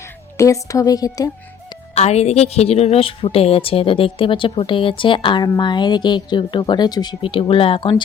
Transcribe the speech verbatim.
Test হবে খেতে। আর এদিকে খেজুরের রস ফুটে গেছে, তো দেখতে পাচ্ছ ফুটে গেছে। আর মা এদিকে একটু একটু করে চুষি পিঠেগুলো এখন